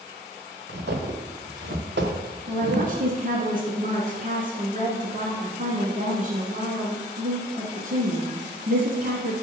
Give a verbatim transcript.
Wadagsky's Kabbalistic march passed from red to black and finally vanished in a cloud of smoke that continued. Missus Packard's